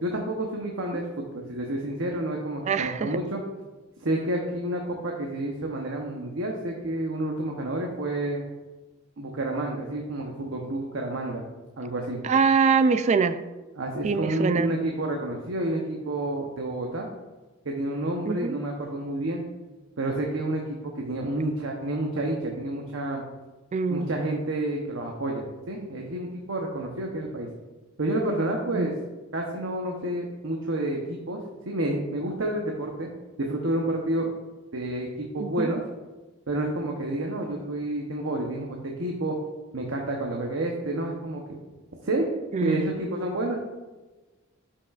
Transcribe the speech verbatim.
Yo tampoco soy muy fan del fútbol, si te soy sincero, no es como que conozco mucho. Sé que aquí una copa que se hizo de manera mundial, sé que uno de los últimos ganadores fue Bucaramanga, así como el Fútbol Club Bucaramanga, algo así. Ah, me suena. Así es Sí, me como un, un suena. equipo reconocido y un equipo de Bogotá que tiene un nombre, no Ujú. me acuerdo muy bien, pero sé que es un equipo que tiene mucha, tiene mucha hincha, tiene mucha, mucha Mm, gente que los apoya, ¿sí? Es un equipo reconocido que es el país. Pero yo en lo personal, pues casi no, no sé mucho de equipos, sí, me, me gusta el deporte, disfruto de un partido de equipos buenos, ujú. pero no es como que diga, no, yo soy, tengo goles, tengo este equipo, me encanta cuando juegue este, no, es como que sé que esos Mm. equipos son buenos,